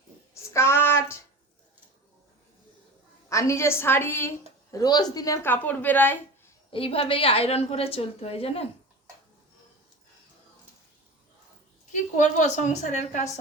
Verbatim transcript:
Skirt আর নিজের শাড়ি রোজ দিনের কাপড় বেরায়, এইভাবেই আয়রন করে চলতে হয় জানেন। কি করব সংসারের কাজ